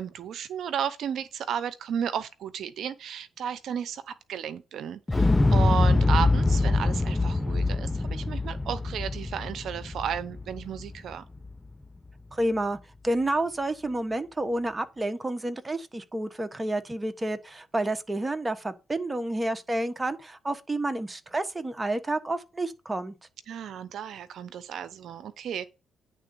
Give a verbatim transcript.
Beim Duschen oder auf dem Weg zur Arbeit kommen mir oft gute Ideen, da ich da nicht so abgelenkt bin. Und abends, wenn alles einfach ruhiger ist, habe ich manchmal auch kreative Einfälle, vor allem wenn ich Musik höre. Prima. Genau solche Momente ohne Ablenkung sind richtig gut für Kreativität, weil das Gehirn da Verbindungen herstellen kann, auf die man im stressigen Alltag oft nicht kommt. Ah, daher kommt das also. Okay.